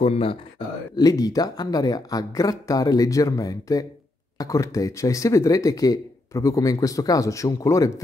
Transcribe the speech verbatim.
con uh, le dita andare a, a grattare leggermente la corteccia, e se vedrete che proprio come in questo caso c'è un colore